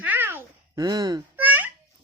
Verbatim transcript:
হুম